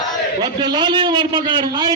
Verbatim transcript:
వర్ధిల్లాలి వర్మ గారి నాయకత్వం.